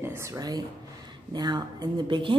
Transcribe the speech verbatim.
Right now, in the beginning,